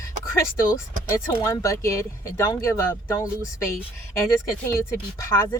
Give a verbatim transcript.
crystals into one bucket. Don't give up. Don't lose faith. And just continue to be positive